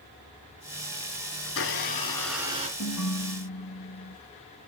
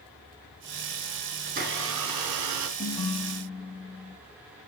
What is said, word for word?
(no speech)